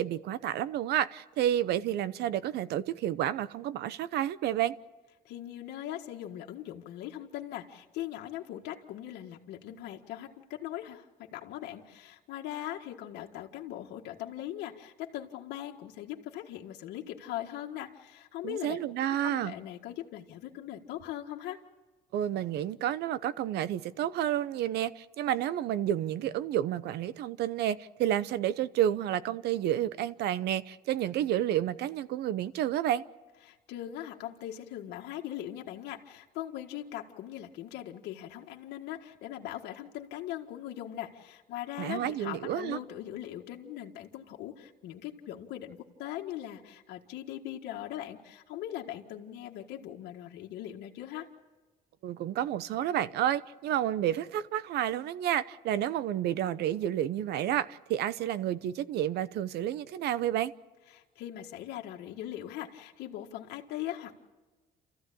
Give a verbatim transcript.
Bị quá tải lắm luôn á. Thì vậy thì làm sao để có thể tổ chức hiệu quả mà không có bỏ sót ai hết vậy bạn? Thì nhiều nơi á, sẽ dùng là ứng dụng quản lý thông tin nè, chia nhỏ nhóm phụ trách cũng như là lập lịch linh hoạt cho hết kết nối ho- hoạt động á bạn. Ngoài ra á, thì còn đào tạo cán bộ hỗ trợ tâm lý nha, cho từng phòng ban cũng sẽ giúp cho phát hiện và xử lý kịp thời hơn nè. Không biết Chính là xác bạn luôn thấy công đó. nghệ này có giúp là giải quyết vấn đề tốt hơn không ha? Ôi, mình nghĩ có nếu mà có công nghệ thì sẽ tốt hơn luôn nhiều nè. Nhưng mà nếu mà mình dùng những cái ứng dụng mà quản lý thông tin nè, thì làm sao để cho trường hoặc là công ty giữ được an toàn nè, cho những cái dữ liệu mà cá nhân của người miễn trừ á bạn? Trường á, hoặc công ty sẽ thường mã hóa dữ liệu nha bạn nha, phân quyền truy cập cũng như là kiểm tra định kỳ hệ thống an ninh á, để mà bảo vệ thông tin cá nhân của người dùng nè. Ngoài ra Mã á, hóa thì dữ họ có liệu á thể hả? lưu trữ dữ liệu trên nền tảng tuân thủ những cái chuẩn quy định quốc tế như là ờ, giê đê pê rờ đó bạn. Không biết là bạn từng nghe về cái vụ mà rò rỉ dữ liệu nào chưa ha? Ừ, cũng có một số đó bạn ơi. Nhưng mà mình bị phát thắc mắc hoài luôn đó nha. Là nếu mà mình bị rò rỉ dữ liệu như vậy đó, thì ai sẽ là người chịu trách nhiệm và thường xử lý như thế nào vậy bạn? Khi mà xảy ra rò rỉ dữ liệu ha, thì bộ phận i tê á, hoặc